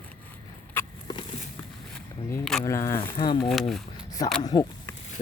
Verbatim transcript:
วันนี้เป็นเวลาห้าโมงสามหก